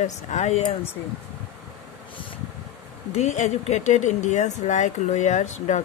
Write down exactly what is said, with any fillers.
Yes, I L C. The educated Indians like lawyers, doctors,